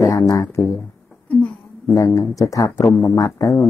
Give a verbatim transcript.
แต่นาเกียนั่งจะทับปรุมมามัดแล้ว